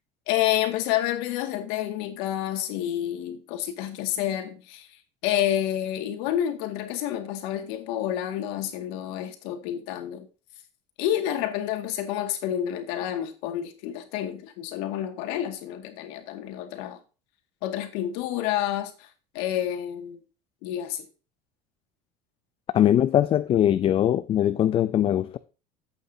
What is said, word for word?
Eh, empecé a ver videos de técnicas y cositas que hacer. Eh, y bueno, encontré que se me pasaba el tiempo volando haciendo esto, pintando. Y de repente empecé como a experimentar además con distintas técnicas, no solo con la acuarela, sino que tenía también otras otras pinturas eh, y así. A mí me pasa que yo me di cuenta de que me gusta.